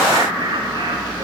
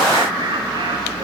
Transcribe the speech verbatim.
(no speech)